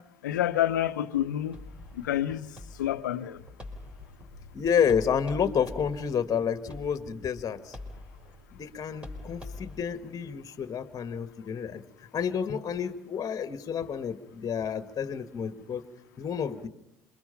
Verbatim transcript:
Nigeria, Ghana, Cotonou, you can use solar panel. Yes, and a lot of countries that are like towards the desert, they can confidently use solar panels to generate electricity. And it does not, and it, why is solar panel they are advertising it more is because it's one of the